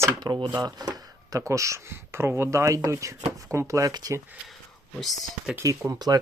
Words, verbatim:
ці провода. Також провода йдуть в комплекті. Ось такий комплект